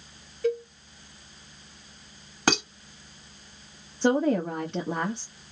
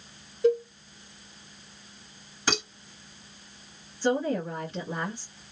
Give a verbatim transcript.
So they arrived at last.